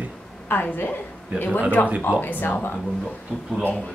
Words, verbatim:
Ah, is it? Yeah, it won't drop off itself. It won't drop too, too long.